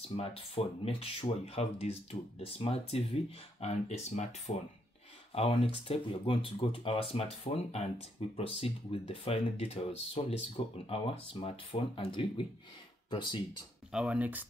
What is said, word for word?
smartphone. Make sure you have these two, the smart T V and a smartphone. Our next step, we are going to go to our smartphone and we proceed with the final details. So let's go on our smartphone and we proceed. Our next